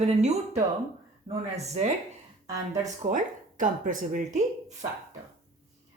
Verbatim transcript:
with a new term known as Z, and that's called compressibility factor.